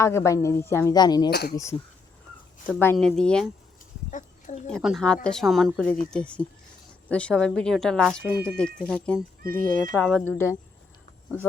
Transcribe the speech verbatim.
আগে বাইনে দিছি, আমি জানি না এত কিছু। তো বাইনে দিয়ে এখন হাতে সমান করে দিতেছি। তো সবাই ভিডিওটা লাস্ট পর্যন্ত দেখতে থাকেন। দিয়ে এরপর আবার দুটো